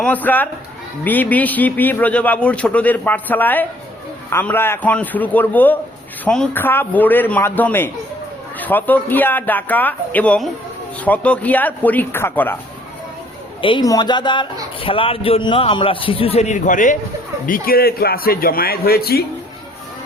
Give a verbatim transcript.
নমস্কার, বিবিসিপি ব্রজবাবুর ছোটদের পাঠশালায় আমরা এখন শুরু করব সংখ্যা বোর্ডের মাধ্যমে শতকিয়া ডাকা এবং শতকিয়ার পরীক্ষা করা। এই মজাদার খেলার জন্য আমরা শিশু শ্রেণীর ঘরে বিকেলের ক্লাসে জমায়েত হয়েছি।